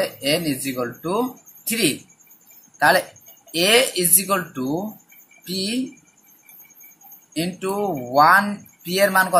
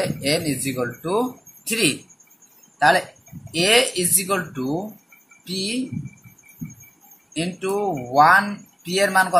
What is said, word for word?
n is equal to three তাহলে a is equal to p into one p এর মান কত